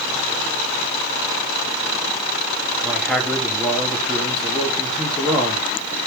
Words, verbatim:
My haggard and wild appearance awoke in Tintaron.